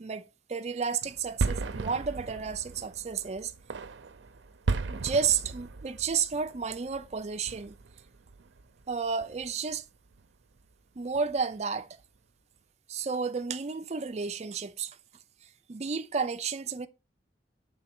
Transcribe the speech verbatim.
materialistic success, beyond the materialistic success is just, it's just not money or possession. Uh, it's just more than that. So the meaningful relationships, deep connections with